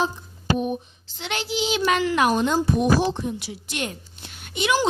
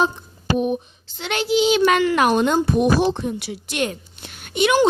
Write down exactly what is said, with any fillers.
보, 쓰레기만 나오는 보호 건축지 이런 거